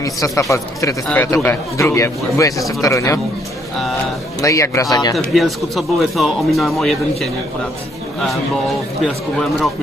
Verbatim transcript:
Mistrzostwa Polski, które to jest twoje drugie, drugie. Byłeś jeszcze w Toruniu. No i jak wrażenia? A te w Bielsku co były, to ominąłem o jeden dzień akurat, bo w Bielsku byłem rok.